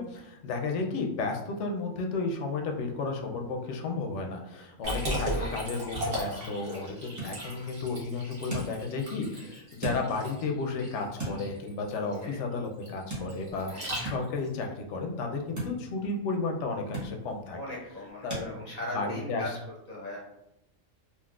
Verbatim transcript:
দেখা যায় কি ব্যস্ততার মধ্যে তো এই সময়টা বের করা সবার পক্ষে সম্ভব হয় না। অনেকে থাকে কাজের মধ্যে ব্যস্ত, অনেকে এখন কিন্তু অধিকাংশ পরিমাণ দেখা যায় কি যারা বাড়িতে বসে কাজ করে কিংবা যারা অফিস আদালতে কাজ করে বা সরকারি চাকরি করে তাদের কিন্তু ছুটির পরিমাণটা অনেকাংশে কম থাকে। অনেক কম মনে তারা করেন এবং সারাদিন বাড়িতে কাজ আস করতে হয়।